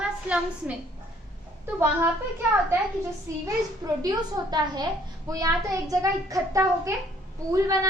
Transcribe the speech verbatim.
slums में, तो वहां पे क्या होता है कि जो सीवेज प्रोड्यूस होता है वो या तो एक जगह इकट्ठा होके पूल बना